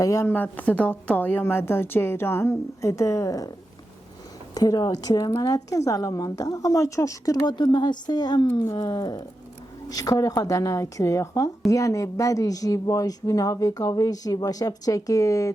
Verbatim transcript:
Jag med data, jag med ceyran, ede tera kiremenet ki zalamanda. Ama çok şükür vadü mehse em şikari xadana kiriye xwa. Yani beri jî baş, bin havê kavê jî baş, ev çekê